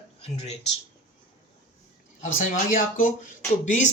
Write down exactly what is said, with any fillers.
Hundred. अब समझ आ गया आपको? तो बीस